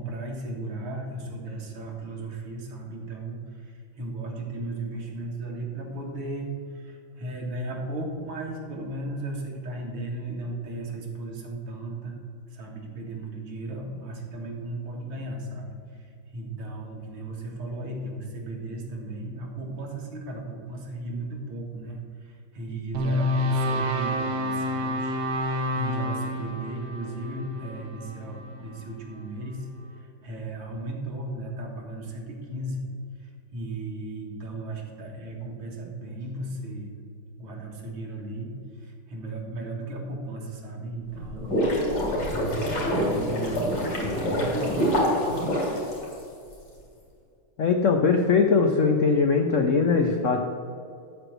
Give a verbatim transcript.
comprar e segurar, eu sou dessa filosofia, sabe? Então, eu gosto de ter meus investimentos ali para poder é, ganhar pouco, mas pelo menos eu sei que está rendendo e não tem essa exposição tanta, sabe? De perder muito dinheiro, assim também como pode ganhar, sabe? Então, que nem você falou aí, tem os C B Ds também. A poupança, sim, cara, a poupança rende muito pouco, né? Rende de zero a sete, e já você perder, inclusive, é, nesse, nesse último mês, é, aumentou, né? Tá pagando cento e quinze. E então eu acho que tá, é, compensa bem você guardar o seu dinheiro ali. É melhor, melhor do que a poupança, sabe? Então. É, então, perfeito o seu entendimento ali, né? De fato,